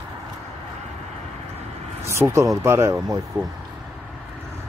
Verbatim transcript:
Sultan od Barajeva, moj kum.